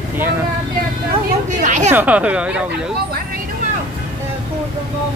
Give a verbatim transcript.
Chị ăn không? Không ghi lại ha. Rồi đâu dữ.